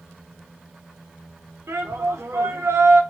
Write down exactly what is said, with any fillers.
Bin Bosbeuren!